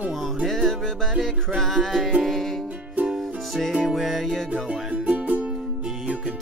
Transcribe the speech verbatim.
want everybody cry. Say where you're going.